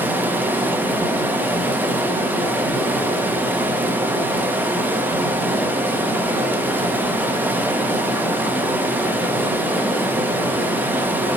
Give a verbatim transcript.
(no speech)